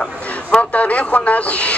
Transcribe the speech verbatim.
Want de regelnas